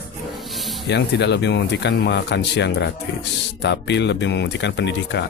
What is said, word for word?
yang tidak lebih mementingkan makan siang gratis, tapi lebih mementingkan pendidikan.